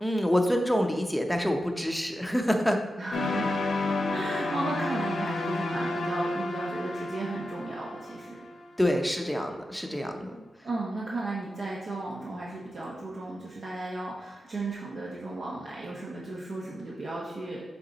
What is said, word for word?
嗯，我尊重理解，但是我不支持。哦，那看来你还是就是蛮比较你比较觉得直接很重要的，其实。对，是这样的是这样的。嗯，那看来你在交往中还是比较注重就是大家要真诚的这种往来，有什么就说什么，就不要去